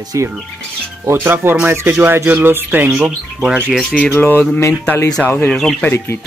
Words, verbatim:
decirlo. Otra forma es que yo a ellos los tengo, por así decirlo, mentalizados. Ellos son periquitos.